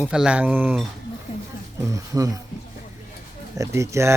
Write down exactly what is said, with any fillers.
พลังสวัสดีจ้า